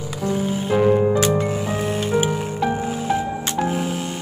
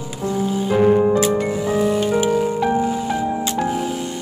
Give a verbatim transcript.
(no speech)